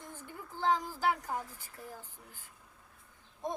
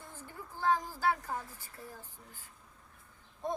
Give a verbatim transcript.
gibi kulağınızdan kaldı çıkarıyorsunuz. O